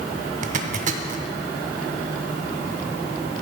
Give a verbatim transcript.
(no speech)